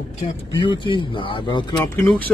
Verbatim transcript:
Ik heb beauty. Nou, ik ben wel knap genoeg.